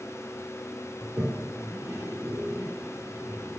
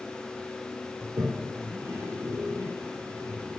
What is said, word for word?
(no speech)